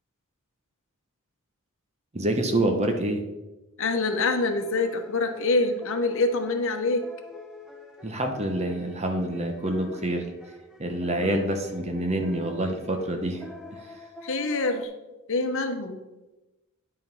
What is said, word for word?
ازيك يا سو، اخبارك ايه؟ اهلا اهلا، ازيك؟ اخبارك ايه؟ عامل ايه؟ طمني عليك. الحمد لله الحمد لله كله بخير. العيال بس مجننني والله الفترة دي. خير؟ ايه مالهم؟